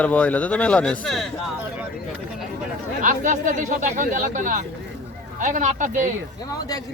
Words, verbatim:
বইলাতে তো মেলা নেছে আস্তে আস্তে দিশো এখন দেয়া লাগবে না এখন আটটা দেই এ মামু দেখ